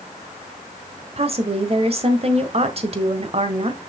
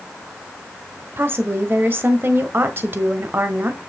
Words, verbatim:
Possibly there is something you ought to do and are not